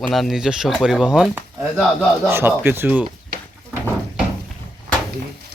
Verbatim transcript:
ওনার নিজস্ব পরিবহন সবকিছু